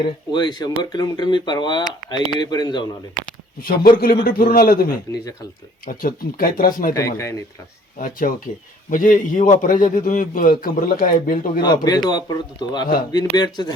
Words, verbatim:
वय शंभर किलोमीटर मी परवा आईगिळीपर्यंत जाऊन आलोय. शंभर किलोमीटर फिरून आला तुम्ही निच्या खालत? अच्छा, काय त्रास नाही तुम्हाला? काय नाही त्रास. अच्छा, ओके. म्हणजे ही वापरायच्या आधी तुम्ही कमरेला काय बेल्ट वगैरे वापरत? बेल्ट वापरत होतो, आता बिन बेल्टचं